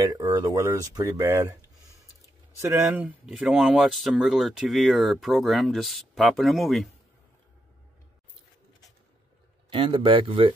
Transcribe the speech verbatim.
or the weather is pretty bad, sit in. If you don't want to watch some regular T V or program, just pop in a movie. And the back of it